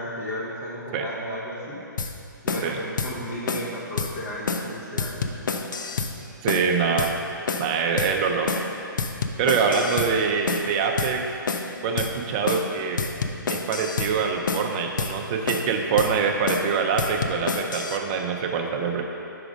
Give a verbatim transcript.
che io ritengo come sì. muoversi, sì. condividere la propria insieme. Sì, no, no es, es lo loco. Pero hablando de, de Apex, bueno, he escuchado que es parecido al Fortnite. No sé si es que el Fortnite es parecido al Apex o el Apex al Fortnite, no sé cuál salió.